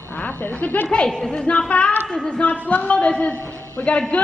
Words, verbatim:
I said it's a good pace. This is not fast. This is not slow. This is, we got a good